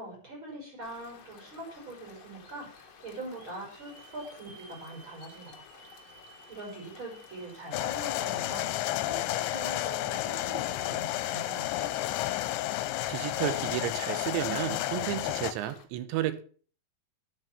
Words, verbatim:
어, 태블릿이랑 또 스마트보드를 쓰니까 예전보다 수업 분위기가 많이 달라진 것 같아요. 이런 디지털 기기를 잘 디지털 기기를 잘 쓰려면 콘텐츠 제작, 인터랙